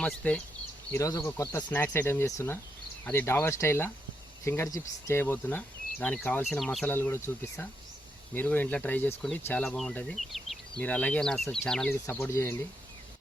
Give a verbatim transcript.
నమస్తే ఈరోజు ఒక కొత్త స్నాక్స్ ఐటమ్ చేస్తున్నా అది డాబా స్టైల్లో ఫింగర్ చిప్స్ చేయబోతున్నా దానికి కావాల్సిన మసాలాలు కూడా చూపిస్తా మీరు కూడా ఇంట్లో ట్రై చేసుకోండి చాలా బాగుంటుంది మీరు అలాగే నా ఛానల్కి సపోర్ట్ చేయండి